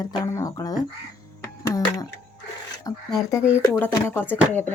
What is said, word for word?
നേരത്താണ് നോക്കണത്. നേരത്തെ ഈ കൂടെ തന്നെ കുറച്ച് കറിവേപ്പില